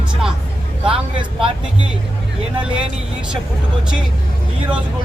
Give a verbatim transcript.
కాంగ్రెస్ పార్టీకి ఎనలేని ఈర్ష్య పుట్టుకొచ్చి ఈ రోజు